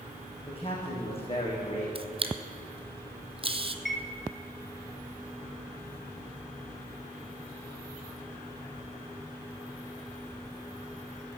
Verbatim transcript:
The captain was very grave.